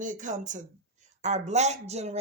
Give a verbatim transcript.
it comes to our Black generation,